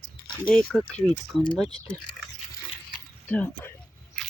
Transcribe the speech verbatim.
Деяка квітка, бачите? Так.